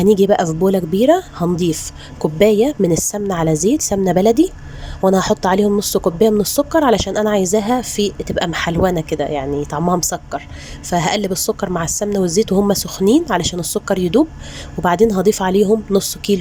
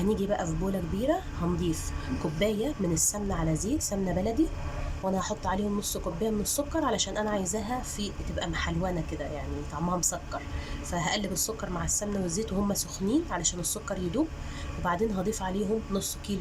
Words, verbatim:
هنيجي بقى في بولة كبيرة هنضيف كوباية من السمنة على زيت، سمنة بلدي، وانا هحط عليهم نص كوبايه من السكر علشان انا عايزاها في تبقى محلونه كده يعني طعمها مسكر. فهقلب السكر مع السمنه والزيت وهم سخنين علشان السكر يدوب، وبعدين هضيف عليهم نص كيلو